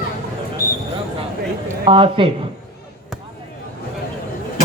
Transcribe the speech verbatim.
Asif